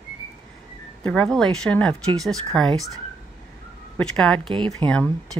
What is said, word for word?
The revelation of Jesus Christ, which God gave him to